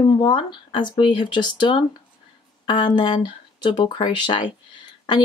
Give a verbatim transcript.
one as we have just done, and then double crochet.